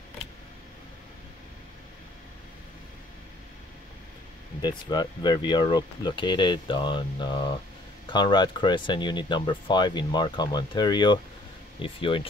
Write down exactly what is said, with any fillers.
That's where we are located, on uh, Conrad Crescent, unit number five in Markham, Ontario. If you're interested